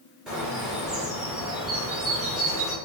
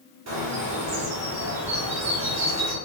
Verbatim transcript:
(no speech)